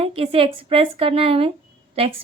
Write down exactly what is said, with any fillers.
किसे एक्सप्रेस करना है हमें, तो